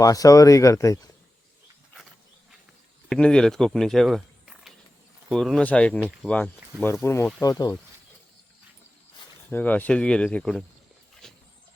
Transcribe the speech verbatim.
पासावरही करतायत. साईडने गेलेत कोकणीच्या बघा, पूर्ण साईडने बांध भरपूर मोठा होता होत. असेच गेलेत इकडून.